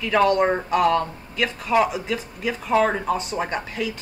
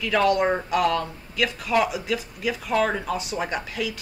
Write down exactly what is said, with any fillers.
fifty dollar um, gift card, gift gift card, and also I got paid